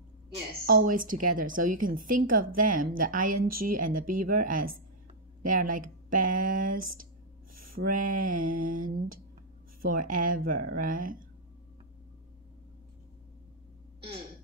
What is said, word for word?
Yes. Always together. So you can think of them, the ing and the beaver, as they are like best friend forever, right? Mm.